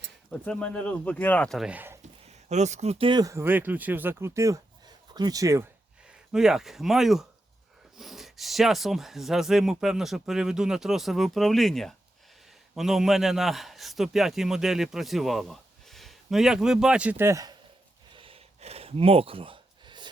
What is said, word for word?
Оце в мене розблокіратори. Розкрутив, виключив, закрутив, включив. Ну як, маю з часом за зиму, певно, що переведу на тросове управління. Воно в мене на сто п'ятій моделі працювало. Ну як ви бачите, мокро.